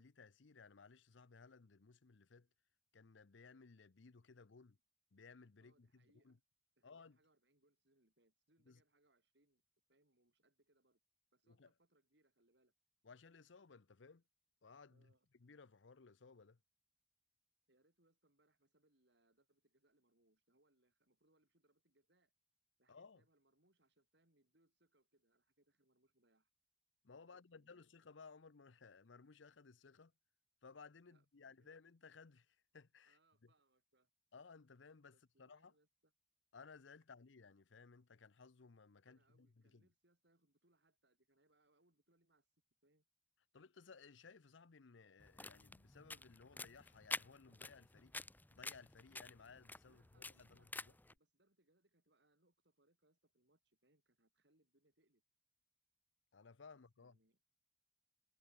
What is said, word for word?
ليه تأثير يعني. معلش يا صاحبي، هالاند الموسم اللي فات كان بيعمل بإيده كده جون، بيعمل اه برجله دي كده حقيقة. جون. ده كان اه جايب انت حاجة وأربعين جون السيزون اللي فات، السيزون ده بز... جايب حاجة وعشرين فاهم، ومش قد كده برضه. بس هو اتصاب فترة كبيرة خلي بالك. وعشان الإصابة أنت فاهم، وقعد اه فترة كبيرة في حوار الإصابة ده. يا ريته يا اسطى امبارح ما ساب ال- ضربة الجزاء لمرموش، ده هو اللي خ- المفروض هو اللي بيشوط ضربات الجزاء، راح جاي اه، سايبها لمرموش عشان فاهم يديله الثقة وكده، راح جاي داخل مرموش مضيعها. ما هو بعد ما اداله غلطة. الثقة بقى عمر مر- مرموش أخد الثقة، فبعدين لا اد- يعني فاهم أنت خد اه فاهمك فاهم. اه انت فاهم، بس بس فاهم بصراحة يا اسطى، انا زعلت عليه يعني فاهم انت، كان حظه ما ما كانش وانا قوي حلو كان كده. نفسي يا اسطى ياخد بطولة، حتى دي كان هيبقى اول بطولة ليه مع السيتي فاهم. طب انت سا- شايف يا صاحبي ان يعني بسبب اللي هو ضيعها، يعني هو اللي مضيع الفريق، ضيع الفريق يعني معاه بسبب ان هو ضيع ضربة الجزاء. بس ضربة الجزاء دي كانت هتبقى نقطة فارقة يا اسطى في الماتش فاهم، كانت هتخلي الدنيا تقلب. انا فاهمك اه. يعني